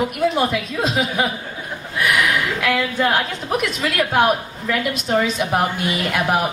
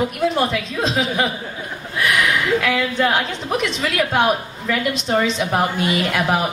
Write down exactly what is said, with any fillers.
Even more, thank you. And uh, I guess the book is really about random stories about me, about